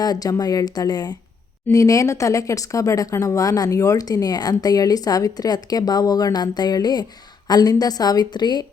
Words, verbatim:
ಅಜ್ಜಮ್ಮ ಹೇಳ್ತಾಳೆ. ನೀನೇನು ತಲೆ ಕೆಡ್ಸ್ಕೋಬೇಡ ಕಣವ್ವ, ನಾನು ಹೇಳ್ತೀನಿ ಅಂತ ಹೇಳಿ ಸಾವಿತ್ರಿ ಅದಕ್ಕೆ ಬಾ ಹೋಗೋಣ ಅಂತ ಹೇಳಿ ಅಲ್ಲಿಂದ ಸಾವಿತ್ರಿ